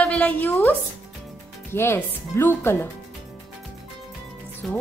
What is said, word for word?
Will I use? Yes, blue color.